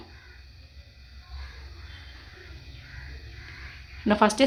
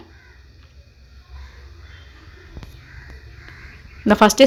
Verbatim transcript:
இந்த ஃபஸ்ட்டே